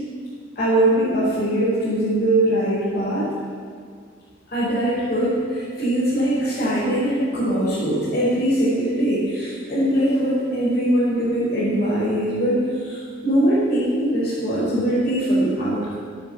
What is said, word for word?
I would be afraid of choosing the right path. Adulthood feels like standing at a crossroads every single day, and like with everyone giving advice, but no one taking responsibility for the outcome.